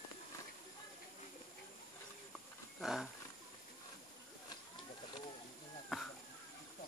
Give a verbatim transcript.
Ah.